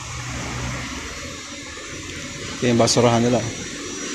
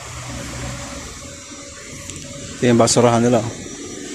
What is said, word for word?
Ito yung basurahan nila.